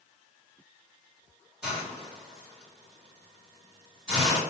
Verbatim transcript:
(no speech)